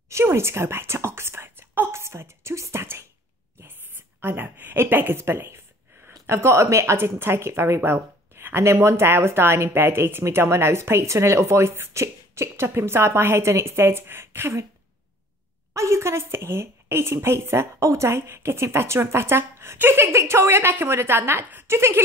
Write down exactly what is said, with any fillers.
She wanted to go back to Oxford, Oxford to study. Yes, I know, it beggars belief. I've got to admit, I didn't take it very well. And then one day I was lying in bed eating my Domino's pizza and a little voice chick, chicked up inside my head and it said, Karen, are you going to sit here eating pizza all day, getting fatter and fatter? Do you think Victoria Beckham would have done that? Do you think